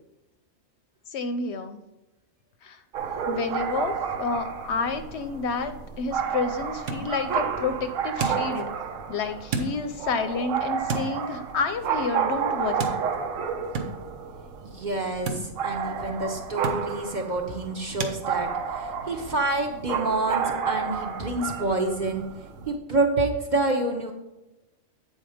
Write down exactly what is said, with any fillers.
Same here. Whenever uh, I think that his presence feel like a protective shield, like he is silent and saying, I am here, don't worry. Yes, and even the stories about him shows that he fight demons and he drinks poison. He protects the universe